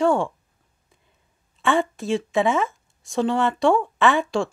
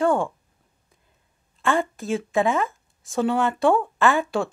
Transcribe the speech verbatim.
しょう。あって言ったらその後あと